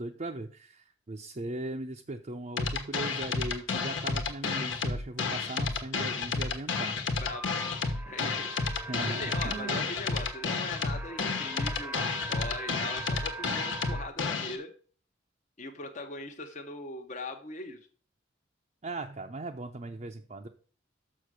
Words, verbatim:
doido pra ver. Você me despertou uma outra curiosidade aí que já estava aqui na minha lista. Eu acho que eu vou passar na frente de alguns e adiantar. Vai lá, é isso. É. Ó, mas é aquele negócio, não é nada incrível na história e tal, só pra tu ver uma porrada maneira e o protagonista sendo brabo e é isso. Ah, cara, mas é bom também de vez em quando.